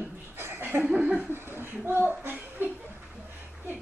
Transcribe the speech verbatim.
Well,